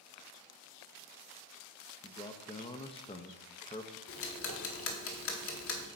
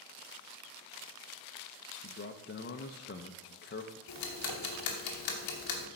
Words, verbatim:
Drop down on his stomach, careful.